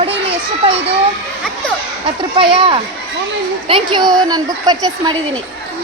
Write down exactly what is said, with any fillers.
ನೋಡಿ ಇಲ್ಲಿ ಎಷ್ಟು ರೂಪಾಯಿ ಇದು? ಹತ್ತು ಹತ್ತು ರೂಪಾಯಾ? Thank you. ನಾನು ಬುಕ್ ಪರ್ಚೇಸ್ ಮಾಡಿದ್ದೀನಿ.